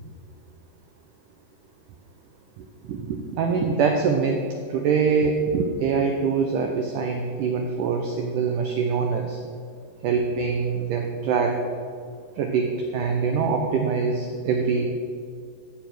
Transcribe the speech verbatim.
I mean, that's a myth. Today, A I tools are designed even for single machine owners, helping them track, predict, and you know optimize every